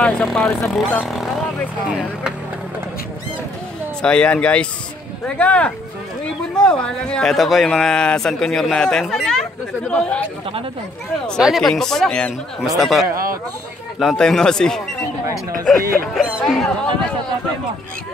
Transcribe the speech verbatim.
Isang pares na buta. So ayan guys. Teka! Yung ibon mo! Ito po yung mga sunconure natin. Sir Kings. Ayan. Kumusta po? Long time no see.